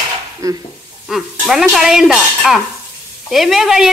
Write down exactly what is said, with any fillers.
ആ വെള്ളം കളയണ്ട. ആ ഏമേ കഴിയ